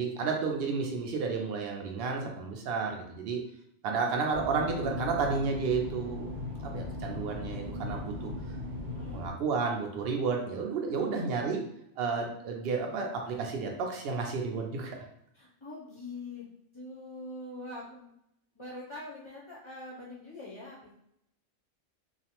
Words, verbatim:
Ada tuh jadi misi-misi dari mulai yang ringan sampai yang besar gitu. Jadi kadang-kadang ada orang gitu kan karena tadinya dia itu apa ya, kecanduannya itu karena butuh pengakuan, butuh reward, ya udah ya udah nyari, eee, ge apa, aplikasi detox yang ngasih reward juga. Oh gitu. Wah aku baru tahu nih ternyata, eee, banyak juga ya apli